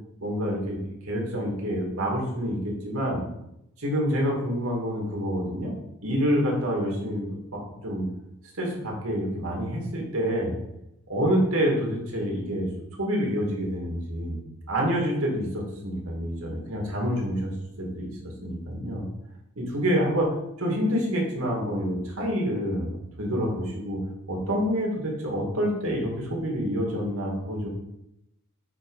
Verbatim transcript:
뭔가 이렇게 계획성 있게 막을 수는 있겠지만 지금 제가 궁금한 거는 그거거든요. 일을 갖다가 열심히 막 좀 스트레스 받게 이렇게 많이 했을 때 어느 때 도대체 이게 소 소비로 이어지게 되는지 안 이어질 때도 있었으니깐요 이전에. 그냥 잠을 주무셨을 때도 있었으니깐요. 이 두 개 한번 좀 힘드시겠지만 한번 이 차이를 되돌아보시고 '어떤 게 도대체 어떨 때 이렇게 소비로 이어졌나.' 그거 좀